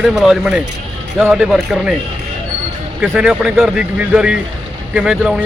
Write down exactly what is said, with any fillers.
ਜਿਹੜੇ ਮੁਲਾਜ਼ਮ ਨੇ ਜਾਂ ਸਾਡੇ ਵਰਕਰ ਨੇ ਕਿਸੇ ਨੇ ਆਪਣੇ ਘਰ ਦੀ ਕਬੀਲਦਾਰੀ ਕਿਵੇਂ ਚਲਾਉਣੀ